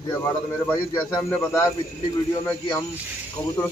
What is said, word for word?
जय भारत मेरे भाइयों, जैसे हमने बताया पिछली वीडियो में कि हम कबूतरों